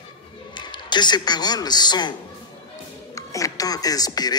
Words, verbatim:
Que ces paroles sont autant inspirées